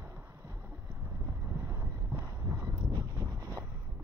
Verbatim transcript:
(no speech)